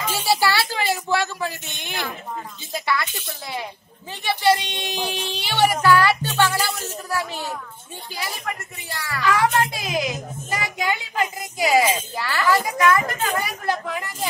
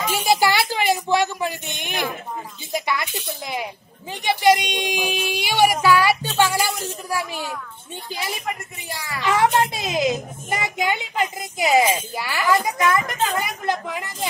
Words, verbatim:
இந்த காட்டு வழியாக போகும் பொழுது இந்த காட்டுக்குள்ள மிக பெரிய ஒரு காட்டு பங்களா ஒரு இருக்குதானே நீ கேள்விப்பட்டிருக்கிறியா? ஆமாண்டி, நான் கேள்விப்பட்டிருக்கேன். அந்த காட்டு பங்களாக்குள்ள போனாங்க